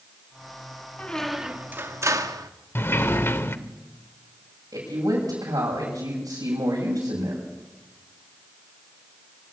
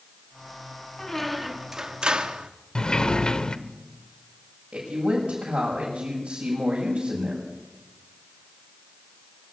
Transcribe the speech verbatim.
I- You went to college, you'd see more use in them.